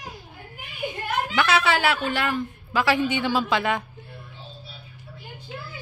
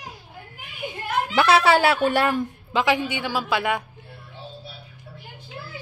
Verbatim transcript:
Baka akala ko lang. Baka hindi naman pala.